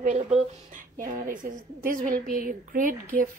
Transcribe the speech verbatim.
available. Yeah, this is this will be a great gift